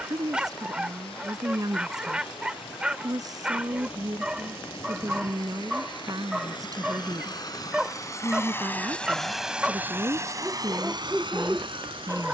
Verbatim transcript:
Didn't ask at all, was the youngest house. It was so beautiful that there were no bounds to her beauty. And when he got out there, what a great big red moon.